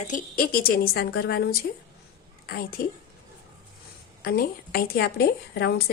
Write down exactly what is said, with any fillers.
અહીંથી એક ઇંચે નિશાન કરવાનું છે અહીંથી, અને અહીંથી આપણે રાઉન્ડ